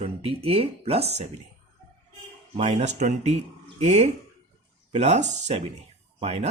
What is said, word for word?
twenty A plus seven A minus twenty A plus seven A minus